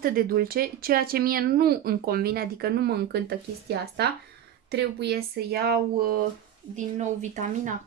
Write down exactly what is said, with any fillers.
de dulce, ceea ce mie nu îmi convine, adică nu mă încântă chestia asta. Trebuie să iau uh, din nou vitamina